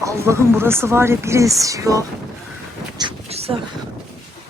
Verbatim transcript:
Allah'ım burası var ya bir esiyor. Çok güzel.